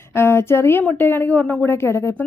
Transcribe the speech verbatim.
ചെറിയ മുട്ടയാണെങ്കിൽ ഒരെണ്ണം കൂടെയൊക്കെ എടുക്കാം. ഇപ്പം